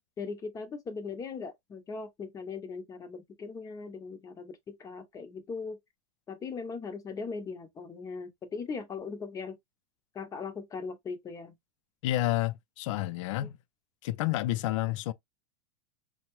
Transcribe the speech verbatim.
dari kita tuh sebenarnya nggak cocok misalnya dengan cara berpikirnya, dengan cara bersikap kayak gitu. Tapi memang harus ada mediatornya. Seperti itu ya kalau untuk yang Kakak lakukan waktu itu ya? Ya, soalnya kita nggak bisa langsung